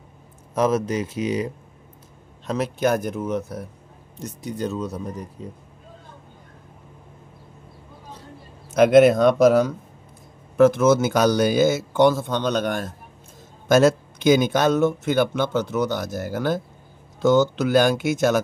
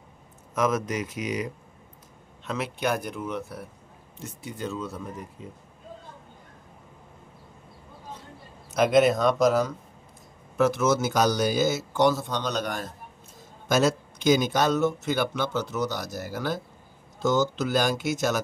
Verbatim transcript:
अब देखिए हमें क्या ज़रूरत है, इसकी ज़रूरत हमें देखिए, अगर यहाँ पर हम प्रतिरोध निकाल लें, ये कौन सा फार्मूला लगाएं, पहले के निकाल लो फिर अपना प्रतिरोध आ जाएगा ना। तो तुल्यांकी चालक